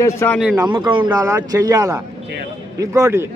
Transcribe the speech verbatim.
చేస్తానని నమ్మకం ఉండాలా, చెయ్యాలా. ఇంకోటి